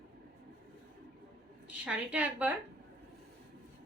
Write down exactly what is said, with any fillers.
শাড়িটা একবার